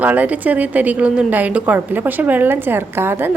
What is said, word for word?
വളരെ ചെറിയ തരികളൊന്നും ഉണ്ടായിട്ട് കുഴപ്പമില്ല. പക്ഷെ വെള്ളം ചേർക്കാതെ